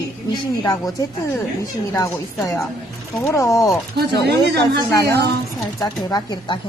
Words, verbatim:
미싱이라고 제트 미싱이라고 있어요. 그거로 저 오일까지 나면 살짝 대박기를 딱 해.